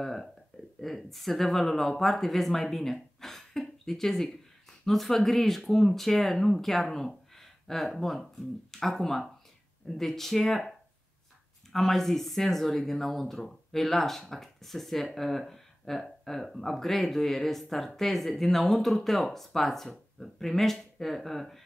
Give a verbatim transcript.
se dă vălul la o parte, vezi mai bine. Știi ce zic? Nu-ți fă griji cum, ce, nu, chiar nu. Bun, acum, de ce am mai zis, senzorii dinăuntru, îi lași să se uh, uh, uh, upgrade-uie, restarteze dinăuntru tău spațiu. Primești uh, uh,